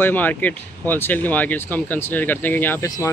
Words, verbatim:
कोई market wholesale की market इसको हम कंसिडर करते हैं कि यहाँ पे सामान